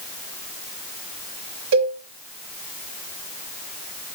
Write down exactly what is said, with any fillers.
(no speech)